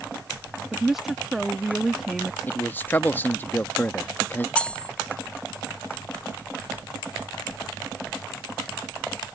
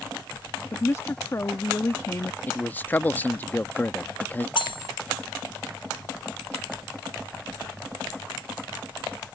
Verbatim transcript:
But Mister Crow really came... It was troublesome to go further, because...